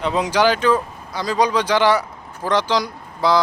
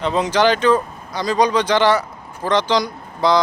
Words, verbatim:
এবং যারা একটু আমি বলবো যারা পুরাতন বা